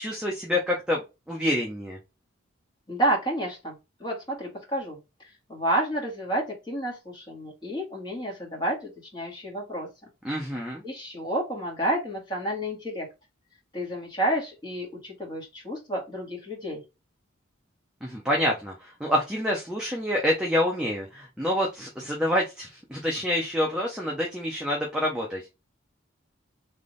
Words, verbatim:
чувствовать себя как-то увереннее? Да, конечно. Вот смотри, подскажу. Важно развивать активное слушание и умение задавать уточняющие вопросы. Угу. Еще помогает эмоциональный интеллект. Ты замечаешь и учитываешь чувства других людей. Мгм. Понятно. Ну, активное слушание- это я умею. Но вот задавать уточняющие вопросы, над этим еще надо поработать.